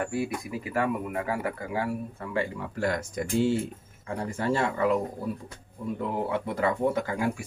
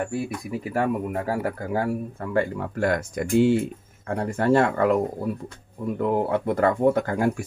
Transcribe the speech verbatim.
Tapi di sini kita menggunakan tegangan sampai lima belas. Jadi analisanya kalau untuk untuk output trafo tegangan bisa